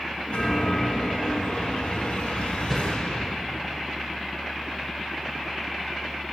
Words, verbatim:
(no speech)